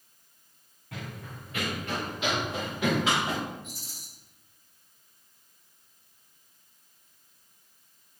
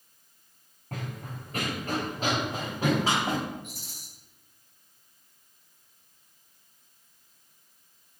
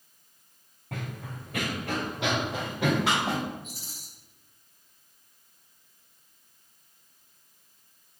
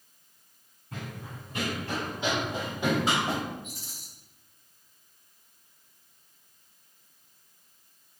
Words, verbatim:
(no speech)